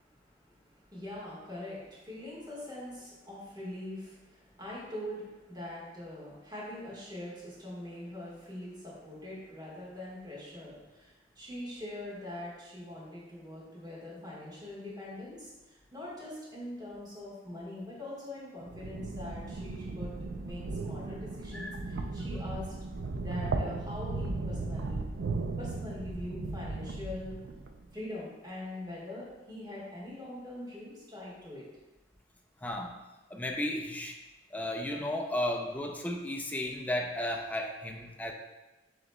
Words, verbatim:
Yeah, correct. Feelings a sense of relief. I told that uh, having a shared system made her feel supported rather than pressured. She shared that she wanted to work together financial independence, not just in terms of money, but also in confidence that she could make smarter decisions. She asked that uh, how he personally personally viewed financial freedom and whether he had any long-term dreams tied to it. Huh. Maybe sh- uh, you know, uh, growthful is saying that uh, ha- him at